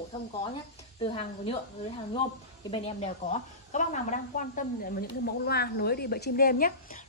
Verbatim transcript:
phổ thông có nhé, từ hàng nhựa đến hàng nhôm thì bên em đều có. Các bác nào mà đang quan tâm đến những cái mẫu loa nối đi bẫy chim đêm nhé,